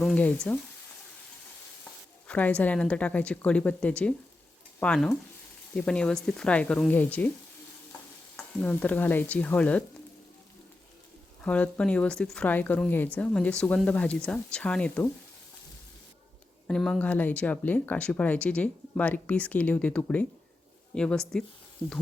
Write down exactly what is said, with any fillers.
करून घ्यायचं. फ्राय झाल्यानंतर टाकायची कढीपत्त्याची पानं, ते पण व्यवस्थित फ्राय करून घ्यायची. नंतर घालायची हळद. हळद पण व्यवस्थित फ्राय करून घ्यायचं, म्हणजे सुगंध भाजीचा छान येतो. आणि मग घालायचे आपले काशी फळाचे जे बारीक पीस केले होते तुकडे, व्यवस्थित धु